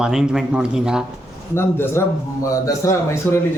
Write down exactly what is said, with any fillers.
arrangement ನೋಡ್ತೀನಿ ನಮ್ ದಸರಾ ದಸರಾ ಮೈಸೂರಲ್ಲಿ